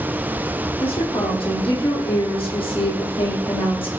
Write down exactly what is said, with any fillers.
This apology, Digital Ears received the faint announcer.